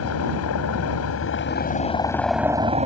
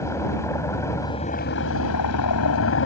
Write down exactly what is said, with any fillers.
(no speech)